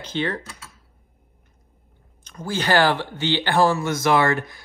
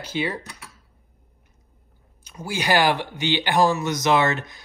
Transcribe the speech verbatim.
Here we have the Allen Lazard